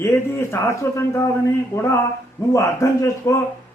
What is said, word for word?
ఏది శాశ్వతం కాదని కూడా నువ్వు అర్థం చేసుకో.